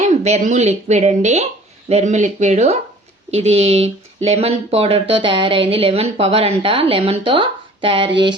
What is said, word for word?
వెర్ము liquid అండి, వెర్ము liquid ఇది lemon పౌడర్తో తయారైంది. లెమన్ పవర్ అంట, లెమన్తో తయారు చేసి